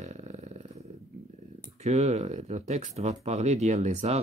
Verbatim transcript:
que le texte va parler d'il les arts